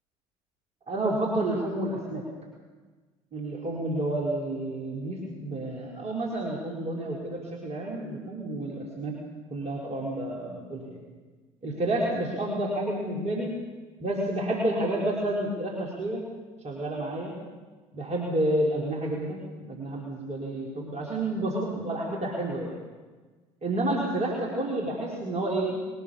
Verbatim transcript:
انا بفضل اللحوم والاسماك. اللحوم اللي هو البيف ب... او مثلا لحوم ضاني او كده بشكل عام اللحوم، والاسماك كلها طبعا باكلها يعني. الفراخ مش افضل حاجه بالنسبه لي، بس بحب الحاجات مثلا الفراخ مشويه شغاله معايا. بحب الاجنحه جدا، الاجنحه بالنسبه لي توب عشان ببساطه بتبقى لحمتها حلوه يعني. انما الفراخ ككل بحس ان هو ايه،